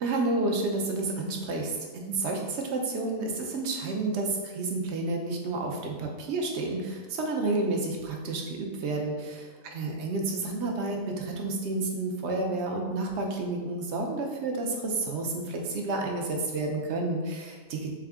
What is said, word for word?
Hallo, schön, dass du das ansprichst. In solchen Situationen ist es entscheidend, dass Krisenpläne nicht nur auf dem Papier stehen, sondern regelmäßig praktisch geübt werden. Eine enge Zusammenarbeit mit Rettungsdiensten, Feuerwehr und Nachbarkliniken sorgen dafür, dass Ressourcen flexibler eingesetzt werden können.